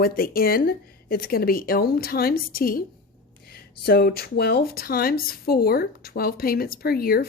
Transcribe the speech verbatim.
At the N, it's going to be Elm times T. So twelve times four, twelve payments per year,